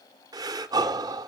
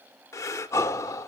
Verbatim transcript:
(no speech)